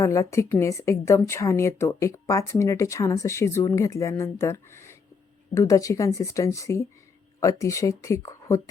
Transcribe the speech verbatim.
ला थिकनेस एकदम छान येतो. एक पाच मिनिटे छान असं शिजवून घेतल्यानंतर दुधाची कन्सिस्टन्सी अतिशय थिक होते.